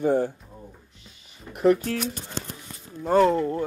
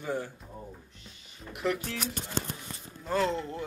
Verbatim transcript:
The cookies? No.